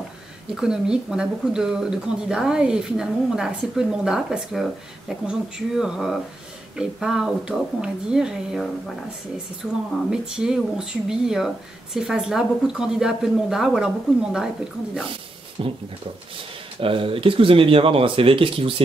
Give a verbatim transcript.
économique. On a beaucoup de, de candidats et finalement on a assez peu de mandats parce que la conjoncture n'est pas au top, on va dire. Et euh, voilà, c'est souvent un métier où on subit euh, ces phases-là. Beaucoup de candidats, peu de mandats, ou alors beaucoup de mandats et peu de candidats. D'accord. Euh, Qu'est-ce que vous aimez bien voir dans un C V? Qu'est-ce qui vous